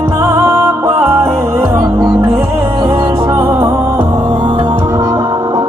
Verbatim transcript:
(no speech)